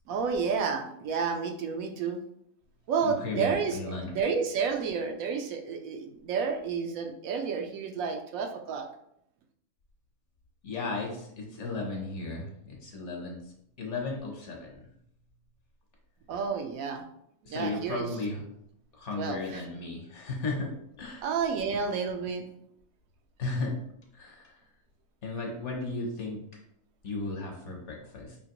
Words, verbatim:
Oh yeah, yeah, me too, me too. Well, there Okay, is nice. there is earlier. There is there is an earlier. Here is like twelve o'clock. Yeah, it's it's eleven here. It's eleven eleven oh seven. Oh yeah, So yeah. you're Here is probably h- twelve. hungrier than me. Oh yeah, a little bit. And what what do you think you will have for breakfast?